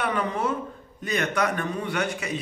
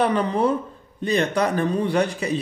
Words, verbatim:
نمر لإعطاء نموذج كإجابة.